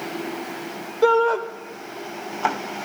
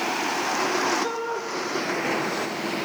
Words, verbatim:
(no speech)